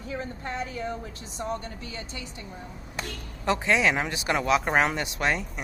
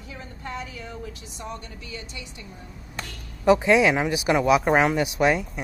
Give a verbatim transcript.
Here in the patio, which is all going to be a tasting room. Okay, and I'm just going to walk around this way.